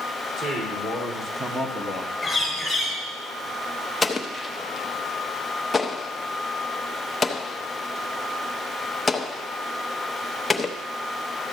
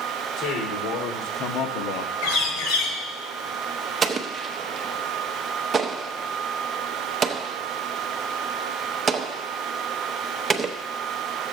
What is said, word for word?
See, the water has come up a lot.